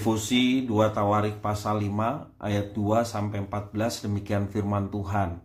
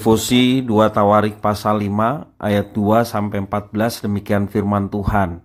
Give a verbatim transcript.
Devosi dua Tawarik pasal lima ayat dua sampai empat belas, demikian firman Tuhan.